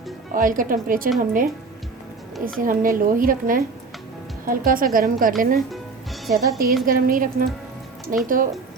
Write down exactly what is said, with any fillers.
oil का temperature हमने इसे हमने लो ही रखना है, हल्का सा गर्म कर लेना है, ज़्यादा तेज़ गर्म नहीं रखना, नहीं तो